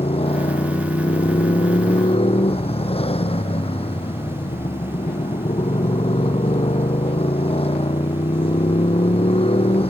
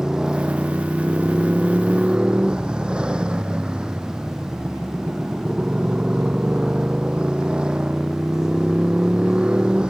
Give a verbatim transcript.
(no speech)